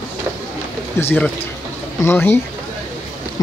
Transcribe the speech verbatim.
جزيرة ماهي.